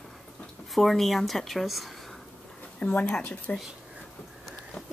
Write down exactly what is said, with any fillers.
four neon tetras, and one hatchet fish.